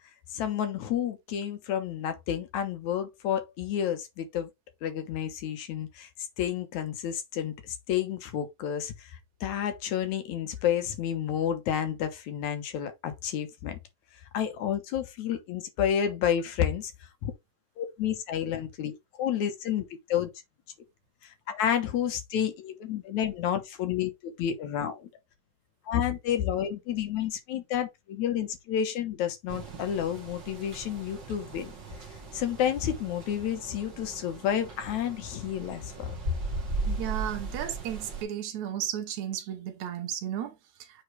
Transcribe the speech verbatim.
Someone who came from nothing and worked for years without recognition, staying consistent, staying focused. That journey inspires me more than the financial achievement. I also feel inspired by friends who support me silently, who listen without judging, and who stay even when I'm not fully to be around. And their loyalty reminds me that real inspiration does not allow motivation you to win. Sometimes it motivates you to survive and heal as well. Yeah, this inspiration also changed with the times, you know.